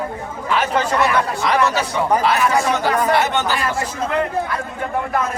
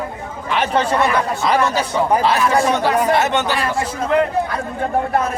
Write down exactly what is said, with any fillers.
আয় ছয়শো পঞ্চাশ, আয় পঞ্চাশশো, আয় ছয়শো পঞ্চাশ, আয় পঞ্চাশশো।